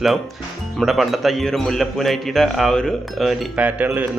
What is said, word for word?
നമ്മുടെ പണ്ടത്തെ ഈ ഒരു മുല്ലപ്പൂ നൈറ്റിയുടെ ആ ഒരു പാറ്റേണിൽ വരുന്ന